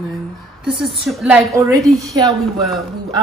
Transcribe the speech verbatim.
This is like already here we were we